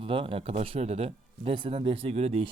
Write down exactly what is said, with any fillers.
da yani kadar şöyle de desteden desteğe göre değişir.